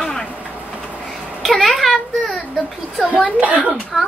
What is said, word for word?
Can I have the, the pizza one? Huh?